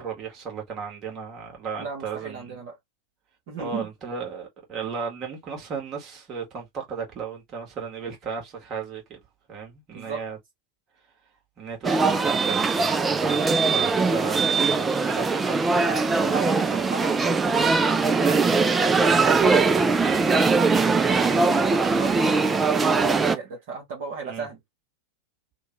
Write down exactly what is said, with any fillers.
مرة بيحصل، لكن عندنا لا، لا انت مستحيل لازم. عندنا، لا. اه انت يلا ان ممكن اصلا الناس تنتقدك لو انت مثلا قبلت نفسك حاجة زي كده، فاهم ان بالظبط. هي ان هي تدخل مثلا في السياسة ولا ده حتى بابا هيبقى مم. سهل.